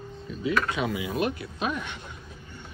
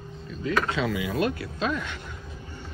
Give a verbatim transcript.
It did come in. Look at that.